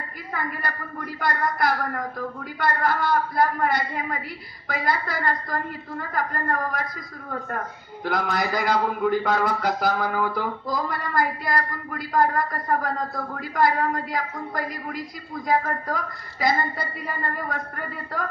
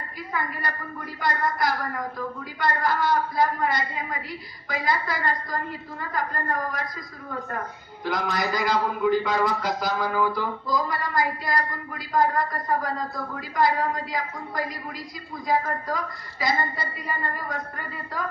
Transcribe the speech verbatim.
नक्कीच सांगेल आपण गुढीपाडवा का बनवतो. गुढीपाडवा हा आपला मराठ्यामध्ये पहिला सण असतो आणि इथूनच आपलं नववर्ष सुरू होतं. तुला माहित आहे का आपण गुढीपाडवा कसा मनवतो? हो मला माहिती आहे आपण गुढीपाडवा कसा बनवतो. गुढीपाडव्यामध्ये आपण पहिली गुढीची पूजा करतो, त्यानंतर तिला नवे वस्त्र देतो